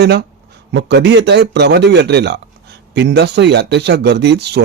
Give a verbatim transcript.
ना, मग कधी येत आहे प्रभादेवी यात्रेला? बिनधास्त यात्रेच्या गर्दीत